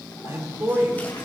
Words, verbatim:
I implore you,